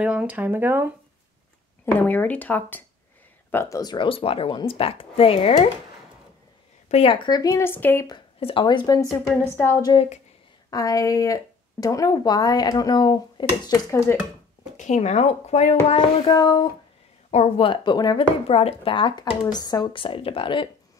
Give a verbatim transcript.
a long time ago. And then we already talked about those rosewater ones back there. But yeah, Caribbean Escape has always been super nostalgic. I don't know why. I don't know if it's just because it came out quite a while ago or what, but whenever they brought it back, I was so excited about it.